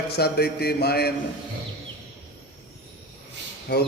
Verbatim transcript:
ಸಾಧ್ಯೈತಿ ಮಾಯನ್ನ. ಹೌದು.